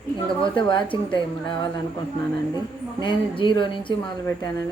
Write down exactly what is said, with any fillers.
ఇంకపోతే watching time రావాలనుకుంటున్నానండి. నేను zero నుంచి మొదలు పెట్టానండి.